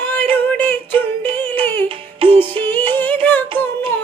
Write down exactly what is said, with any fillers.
ആരുടെ ചുണ്ടിലെ നിശീത കുമോ